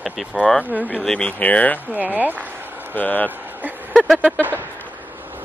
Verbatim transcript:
Before mm-hmm. we're living here. Yeah. But